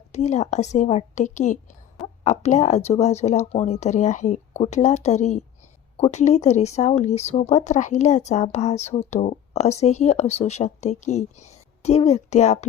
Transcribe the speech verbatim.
तिला असे वाटते की आपल्या आजूबाजूला कोणीतरी आहे. कुठला तरी कुठली तरी सावली सोबत राहिल्याचा भास होतो. असेही असू शकते की ती व्यक्ती आपल्या